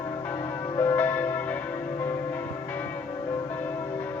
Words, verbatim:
(no speech)